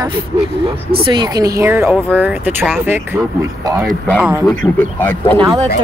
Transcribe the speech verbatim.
so you can hear it over the traffic. Um, and now that